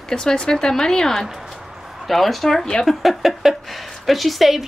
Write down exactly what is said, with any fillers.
Guess what I spent that money on? Dollar store? Yep. But she saved